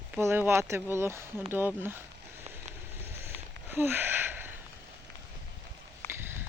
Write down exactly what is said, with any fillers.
поливати було удобно. Фух.